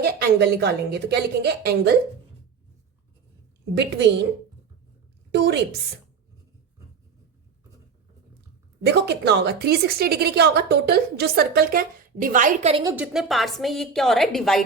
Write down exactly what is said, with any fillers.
Angle निकालेंगे, तो क्या लिखेंगे, एंगल बिटवीन टू रिब्स। देखो कितना होगा, थ्री सिक्सटी डिग्री क्या होगा टोटल जो सर्कल का, डिवाइड करेंगे जितने पार्ट्स में ये क्या हो रहा है, डिवाइड